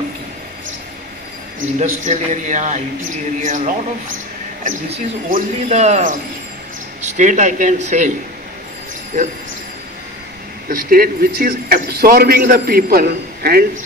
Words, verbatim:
Industrial area, I T area, a lot of, and this is only the state I can say, the state which is absorbing the people and